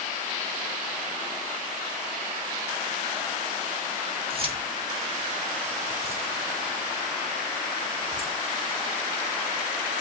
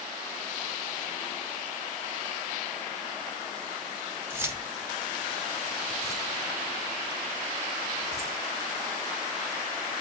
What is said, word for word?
(no speech)